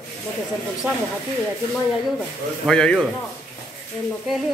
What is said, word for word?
Lo desembolsamos aquí, aquí no hay ayuda. ¿No hay ayuda? No, en lo que es